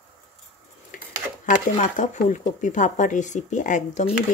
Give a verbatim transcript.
হাতে মাখা ফুলকপি ভাপার রেসিপি একদমই